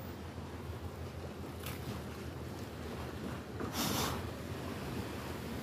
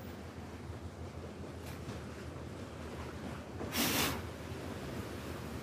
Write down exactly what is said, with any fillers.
(no speech)